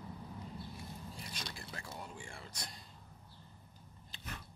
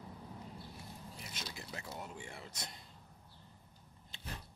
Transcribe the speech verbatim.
Actually get back all the way out.